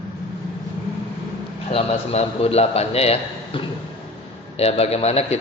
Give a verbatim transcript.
halaman sembilan puluh delapan-nya ya. Ya, bagaimana kita